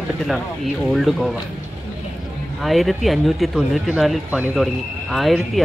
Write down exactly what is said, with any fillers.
ാണ് ഈ ഓൾഡ് ഗോവ. ആയിരത്തി അഞ്ഞൂറ്റി തൊണ്ണൂറ്റി നാലിൽ പണി തുടങ്ങി ആയിരത്തി